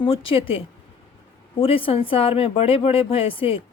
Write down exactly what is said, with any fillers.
मुच्यते। पूरे संसार में बड़े बड़े भय से